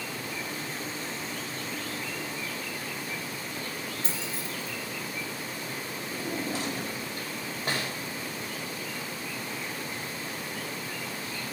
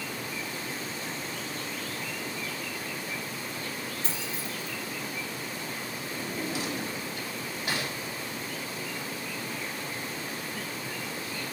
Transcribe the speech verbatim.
(no speech)